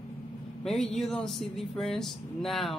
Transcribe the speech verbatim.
Maybe you don't see difference now.